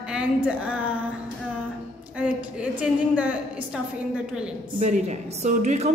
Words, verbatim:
and uh, uh, uh, changing the stuff in the toilets. Very nice. So do you come